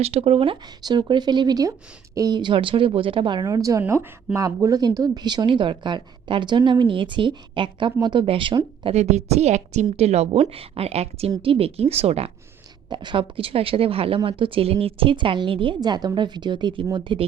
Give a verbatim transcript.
নষ্ট করব না, শুরু করে ফেলি ভিডিও। এই ঝরঝরে বোঁজাটা বানানোর জন্য মাপগুলো কিন্তু ভীষণই দরকার। তার জন্য আমি নিয়েছি এক কাপ মতো বেসন, তাতে দিচ্ছি এক চিমটে লবণ আর এক চিমটি বেকিং সোডা। সব কিছু একসাথে ভালো মতো চেলে নিচ্ছি চালনি দিয়ে, যা তোমরা ভিডিওতে ইতিমধ্যে